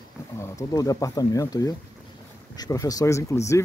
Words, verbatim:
Ó, todo o departamento aí, os professores inclusive